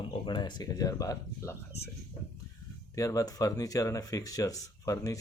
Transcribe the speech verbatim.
ઓગણએંસી હજાર બાર લખાશે. ત્યારબાદ ફર્નિચર અને ફિક્સચર્સ. ફર્નિચર